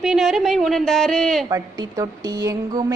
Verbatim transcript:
பின் அருமை உணர்ந்தாரு. பட்டி தொட்டி எங்குமே